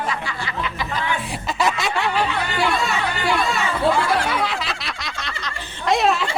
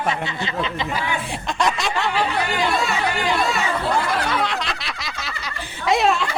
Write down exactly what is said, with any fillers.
Ayo.